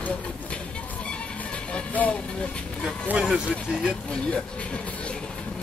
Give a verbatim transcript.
Какое житие твоє.